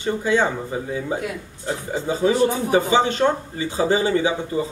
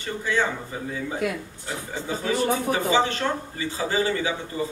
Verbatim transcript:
שהוא קיים, אבל אז אנחנו רוצים דבר ראשון להתחבר למידע פתוח.